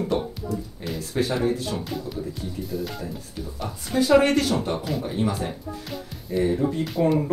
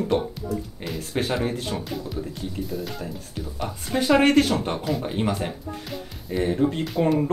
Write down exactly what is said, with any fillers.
と、えー、スペシャルエディションということで聞いていただきたいんですけど、あ、スペシャルエディションとは今回言いません。えー、ルビコン